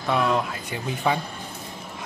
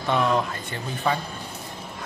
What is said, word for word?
到海鲜烩饭。